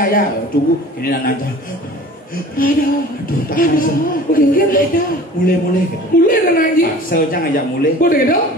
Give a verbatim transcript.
Ya, tunggu ini nanti. Ada, aduh tahan. Aduh, mulai mulai. Mulai kan anjing. Selnya ngajak mulai. Boleh dong.